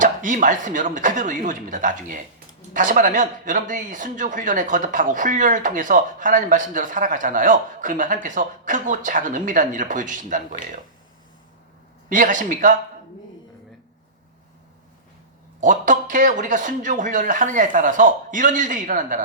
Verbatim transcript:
자, 이 말씀이 여러분들 그대로 이루어집니다. 나중에. 다시 말하면 여러분들이 이 순종 훈련에 거듭하고 훈련을 통해서 하나님 말씀대로 살아가잖아요. 그러면 하나님께서 크고 작은 은밀한 일을 보여주신다는 거예요. 이해가십니까? 어떻게 우리가 순종 훈련을 하느냐에 따라서 이런 일들이 일어난다는